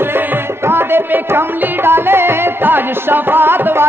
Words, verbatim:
कांधे पे कमली डाले ताज शफात वाला।